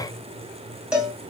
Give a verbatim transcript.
(no speech)